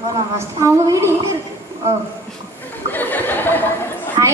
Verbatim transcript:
அவங்க வீடு எங்க இருக்கு? ஓ